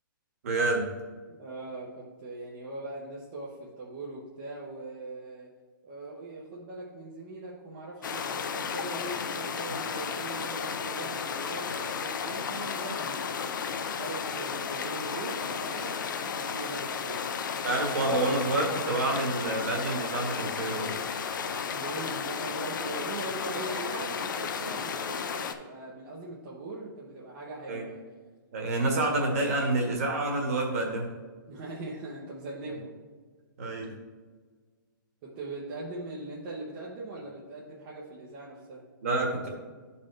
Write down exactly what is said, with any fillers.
بجد. اه كنت يعني، هو بقى الناس تقف في الطابور وبتاع و آه، خد بالك من زميلك وما اعرفش ايه، وهو يمشي مثلا على اليمين وانت تمشي له على اليسار، ويجي بقى يقعد على الطابور ويسمع الدنيا كلها. عارف وانا وانا صغير كنت بعمل الأكل بتاعت الملوخية. جميل. لا انت اليمين وانت جاي آه، من قصدي من الطابور، كانت بتبقى حاجة حلوة يعني. يعني الناس قاعدة متضايقة من الإذاعة وأنا اللي واقف بقدمها. انت مذنبهم. أيوة. كنت بتقدم ال... انت اللي بتقدم ولا بتقدم حاجة في الإذاعة نفسها؟ لا، كنت